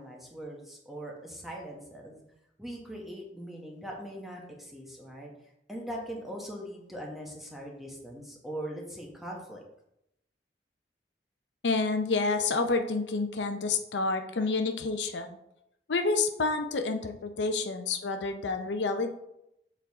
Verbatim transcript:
words or silences, we create meaning that may not exist, right? And that can also lead to unnecessary distance or, let's say, conflict. And yes, overthinking can distort communication. We respond to interpretations rather than reality